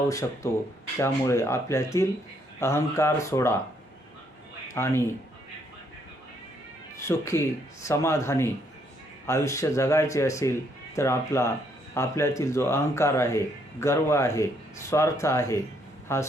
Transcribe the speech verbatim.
होऊ शकतो। त्यामुळे आपल्यातील अहंकार सोडा आणि सुखी समाधानी आयुष्य जगायचे असेल तर आपला आपल्यातील जो अहंकार आहे, गर्व आहे, स्वार्थ आहे, हा